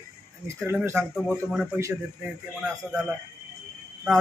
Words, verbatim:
मिस्टरला मी सांगतो भाऊ तो म्हणे पैसे देत नाही, ते म्हणे असं झालं.